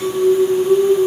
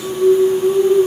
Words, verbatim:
(no speech)